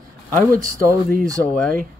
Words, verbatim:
I would stow these away